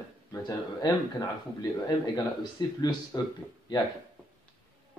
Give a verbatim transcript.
مثلا او ام كنعرفوا بلي او ام ايكال او سي بلس او بي ياك